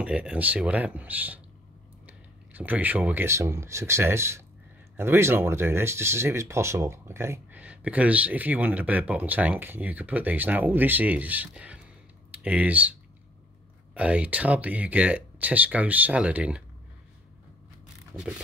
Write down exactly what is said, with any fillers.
it and see what happens. I'm pretty sure we'll get some success. And the reason I want to do this, just to see if it's possible, okay? Because if you wanted a bare bottom tank, you could put these. Now, all this is, is a tub that you get Tesco salad in.